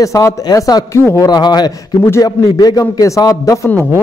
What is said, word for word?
साथ ऐसा क्यों हो रहा है कि मुझे अपनी बेगम के साथ दफन हो